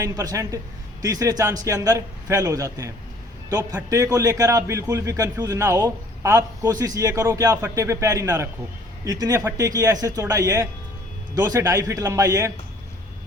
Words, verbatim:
Nine percent तीसरे chance के अंदर फेल हो जाते हैं। तो फट्टे को लेकर आप बिल्कुल भी कंफ्यूज ना हो। आप कोशिश ये करो कि आप फट्टे पे पैर ही ना रखो। इतने फट्टे की ऐसे चौड़ाई है, दो से ढाई फीट लंबाई है।